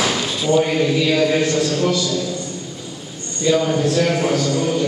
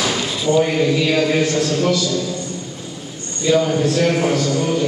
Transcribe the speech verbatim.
Hoy el día del sacerdocio, queremos empezar con la salud